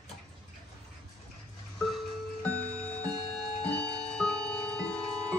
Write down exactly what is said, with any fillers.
(no speech)